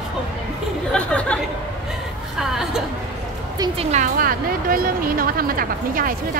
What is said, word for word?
ชมอย่างนี้เลยค่ะจริงๆแล้วอ่ะด้วยด้วยเรื่องนี้เนาะทำมาจากแบบนิยายชื่อดัง